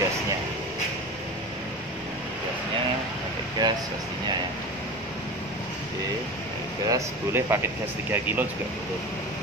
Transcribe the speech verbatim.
gasnya. Gasnya pakai gas pastinya ya. Oke, gas boleh pakai gas tiga kilo juga boleh.